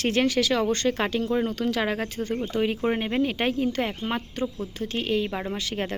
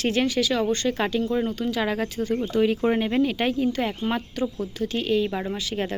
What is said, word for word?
Season শেষে অবশ্যই cutting করে নতুন চারা গাছ তৈরি করে নেবেন। এটাই কিন্তু একমাত্র পদ্ধতি এই বারোমাসি গাঁদা